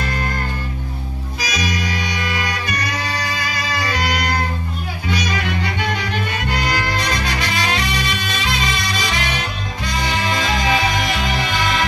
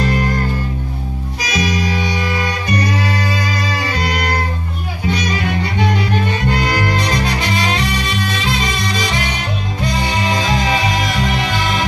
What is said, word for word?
(no speech)